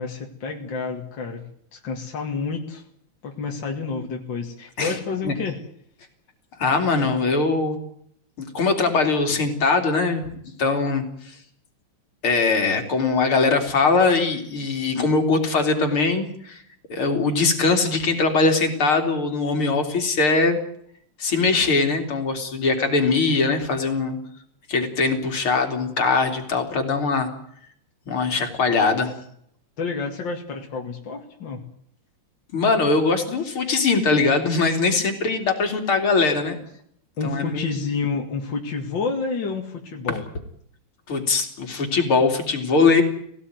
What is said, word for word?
Vai ser pegado, cara. Descansar muito pra começar de novo depois. Gosta de fazer o quê? Ah, mano, eu. Como eu trabalho sentado, né? Então, é, como a galera fala e, e como eu curto fazer também, é, o descanso de quem trabalha sentado no home office é se mexer, né? Então, eu gosto de academia, né? Fazer um, aquele treino puxado, um cardio e tal, pra dar uma, uma chacoalhada. Tá ligado? Você gosta de praticar algum esporte? Não. Mano, eu gosto de um futezinho, tá ligado? Mas nem sempre dá pra juntar a galera, né? Um Então é meio. futezinho, um futevôlei ou um futebol? Putz, o futebol, o futevôlei.